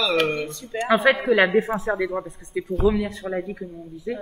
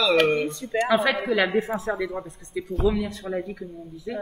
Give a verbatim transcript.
Euh... Super. En fait, que la défenseur des droits, parce que c'était pour revenir sur l'avis que nous on disait.